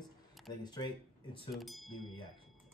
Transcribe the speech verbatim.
and then get straight into the reaction.